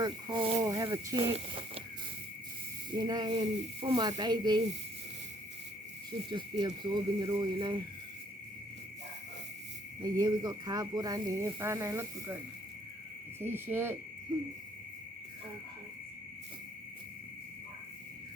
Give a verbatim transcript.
work call, have a check, you know, and for my baby, should just be absorbing it all, you know. But yeah, we got cardboard under here, fine, eh? Look, we got a t-shirt.